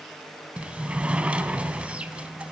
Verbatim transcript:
(no speech)